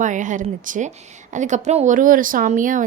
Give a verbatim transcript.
அழகாக இருந்துச்சு. அதுக்கப்புறம் ஒரு ஒரு சாமியாக